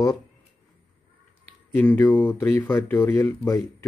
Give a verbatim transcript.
four into three factorial by two.